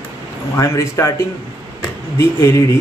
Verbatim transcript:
I am restarting the L E D.